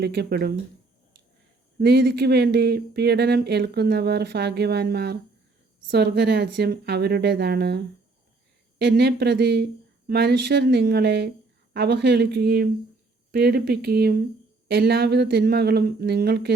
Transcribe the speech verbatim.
വിളിക്കപ്പെടും. നീതിക്ക് വേണ്ടി പീഡനം ഏൽക്കുന്നവർ ഭാഗ്യവാന്മാർ, സ്വർഗരാജ്യം അവരുടേതാണ്. എന്നെ പ്രതി മനുഷ്യർ നിങ്ങളെ അവഹേളിക്കുകയും പീഡിപ്പിക്കുകയും എല്ലാവിധ തിന്മകളും നിങ്ങൾക്ക്